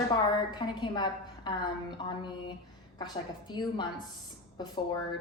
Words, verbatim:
bar kind of came up um, on me, gosh, like a few months before